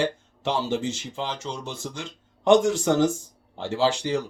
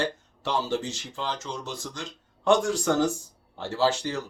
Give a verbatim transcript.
Tam da bir şifa çorbasıdır. Hazırsanız hadi başlayalım.